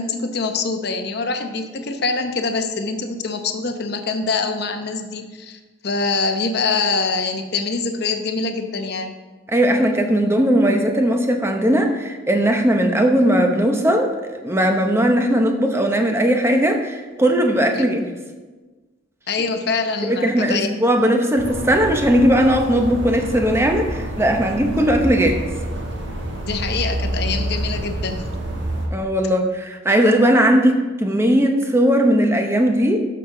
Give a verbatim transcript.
أنتِ كنتِ مبسوطة يعني، هو الواحد بيفتكر فعلًا كده بس إن أنتِ كنتِ مبسوطة في المكان ده أو مع الناس دي، فبيبقى يعني بتعملي ذكريات جميلة جدًا يعني. أيوه، إحنا كانت من ضمن مميزات المصيف عندنا إن إحنا من أول ما بنوصل م ممنوع إن إحنا نطبخ أو نعمل أي حاجة، كُلّه بيبقى أكل جاهز. أيوه يقول لِك فعلًا كانت إحنا أي أسبوع بنفصل في السنة مش هنيجي بقى نقف نطبخ ونغسل ونعمل، لأ إحنا هنجيب كُلّه أكل جاهز. دي حقيقة كانت أيام جميلة جدًا. آه والله. عايزة أقول لِك بقى أنا عندي كمية صور من الأيام دي